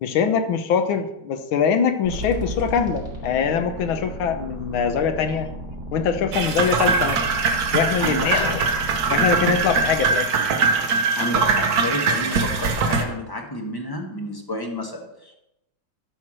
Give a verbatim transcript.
مش لانك مش شاطر، بس لانك مش شايف الصوره كامله. يعني انا ممكن اشوفها من زاويه تانية وانت تشوفها من زاويه ثالثه مثلا، واحنا الاثنين واحنا الاثنين نطلع بحاجه في الاخر. عندك حاجه بنتعلم منها من اسبوعين مثلا،